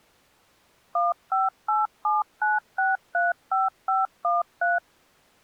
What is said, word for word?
(no speech)